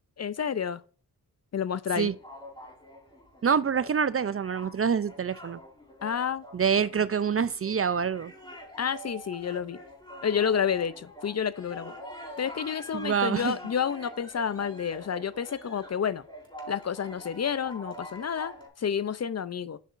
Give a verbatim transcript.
¿En serio? ¿Me lo mostráis? Sí. No, pero es que no lo tengo, o sea, me lo mostró desde su teléfono. Ah, De él creo que en una silla o algo. ah, sí, sí, yo lo vi. Eh, Yo lo grabé, de hecho. Fui yo la que lo grabó. Pero es que yo en ese momento, Wow. yo, yo aún no pensaba mal de él. O sea, yo pensé como que, bueno, las cosas no se dieron, no pasó nada, seguimos siendo amigos.